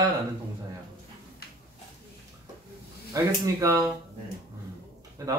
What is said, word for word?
라는 동사야. 알겠습니까? 네. 음.